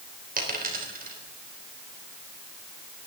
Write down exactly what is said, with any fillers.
(no speech)